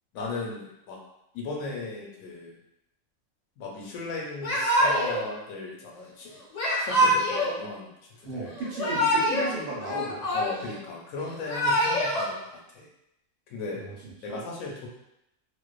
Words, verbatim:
나는 막 이번에 그 막 미슐랭 스타들 있잖아. 셰프들 셰프들 특히 미슐랭 막 나오고 어 그니까 그런 데는 처음 가는 것 같아. 근데 내가 사실 도